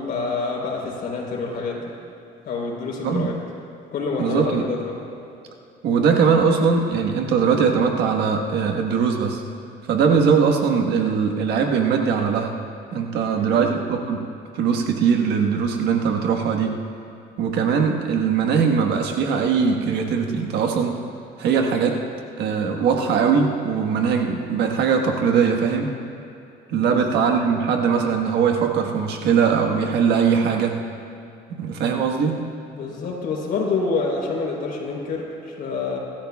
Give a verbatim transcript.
بقى, بقى في السناتر والحاجات دي او الدروس اه الدراسية كل محافظة بالظبط. بتحددها. وده كمان اصلا يعني انت دلوقتي اعتمدت على آه، الدروس بس، فده بيزود اصلا ال- العبء المادي على الاهل. انت دلوقتي بتاخد فلوس كتير للدروس اللي انت بتروحها دي، وكمان المناهج ما بقاش فيها اي كرياتيفيتي. انت اصلا هي الحاجات آه، واضحة قوي، والمناهج بقت حاجة تقليدية، فاهم؟ لا بتعلم حد مثلا ان هو يفكر في مشكلة او يحل اي حاجة. فاهم قصدي؟ بالظبط، بس برضو عشان ما نقدرش ننكر